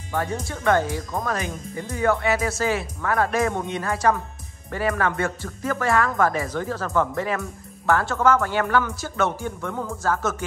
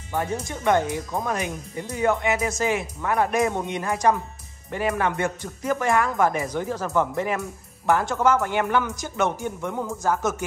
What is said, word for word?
Và những chiếc đẩy có màn hình đếm thời hiệu E T C, mã là D một nghìn hai trăm. Bên em làm việc trực tiếp với hãng và để giới thiệu sản phẩm, bên em bán cho các bác và anh em năm chiếc đầu tiên với một mức giá cực kỳ